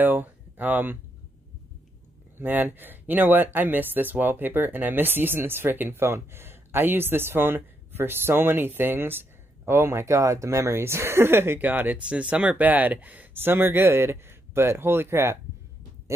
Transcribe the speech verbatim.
So, um, man, you know what? I miss this wallpaper, and I miss using this frickin' phone. I use this phone for so many things. Oh my god, the memories. God, it's some are bad, some are good, but holy crap.